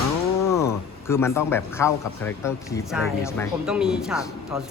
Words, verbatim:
อ๋อคือมันต้องแบบเข้ากับคาแรคเตอร์คลิปอะไรอย่างงี้ใช่ไหมผมต้องมีฉากถอด